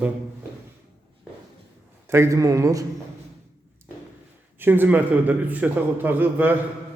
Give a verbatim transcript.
təqdim olunur. İkinci mərtəbədə üç yataq otağı və